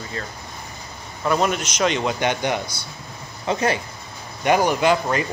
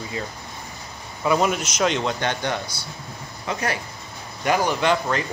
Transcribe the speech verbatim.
here. But I wanted to show you what that does. Okay, that'll evaporate.